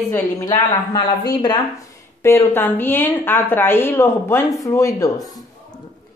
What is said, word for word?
eliminar las malas vibras, pero también atraer los buenos fluidos.